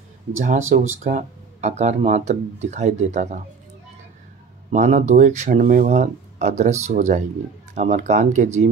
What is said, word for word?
जहाँ से उसका आकार मात्र दिखाई देता था, मानो दो एक क्षण में वह अदृश्य हो जाएगी। अमरकांत के जी